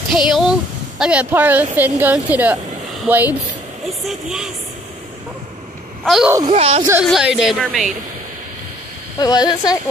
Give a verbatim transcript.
tail, like a part of the fin going to the waves? It said yes. Oh, crap, I'm so excited. Mermaid. Wait, what does it say?